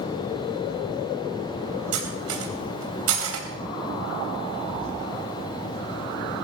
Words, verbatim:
(no speech)